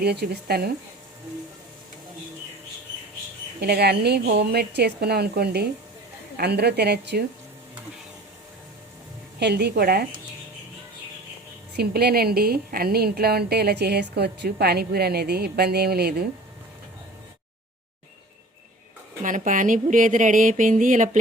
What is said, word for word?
ఇదిగో చూపిస్తాను. ఇలాగ అన్నీ హోమ్ మేడ్ చేసుకున్నాం అనుకోండి, అందరూ తినచ్చు, హెల్దీ కూడా. సింపులేనండి, అన్నీ ఇంట్లో ఉంటే ఇలా చేసేసుకోవచ్చు. పానీపూరి అనేది ఇబ్బంది ఏమీ లేదు. మన పానీపూరి అయితే రెడీ అయిపోయింది. ఇలా